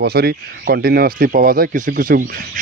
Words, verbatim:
বছরই কন্টিনিউয়াসলি পাওয়া যায়। কিছু কিছু